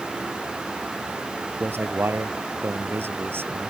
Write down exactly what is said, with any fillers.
Feels like water going invisible soon.